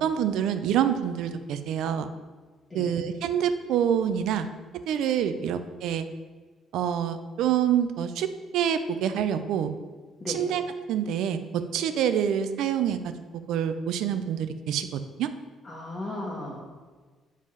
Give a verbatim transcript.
어떤 분들은 이런 분들도 계세요. 그 핸드폰이나 패드를 이렇게 어 좀 더 쉽게 보게 하려고 네. 침대 같은 데에 거치대를 사용해 가지고 그걸 보시는 분들이 계시거든요. 아.